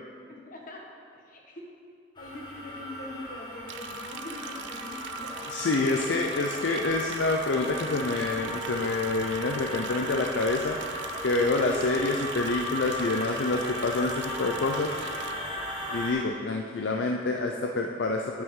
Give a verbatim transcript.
Sí, es que, es que es una pregunta que se me, se me viene frecuentemente a la cabeza, que veo las series y películas y demás en las que pasan este tipo de cosas y digo tranquilamente a esta, per- para esta